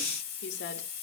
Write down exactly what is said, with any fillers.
he said.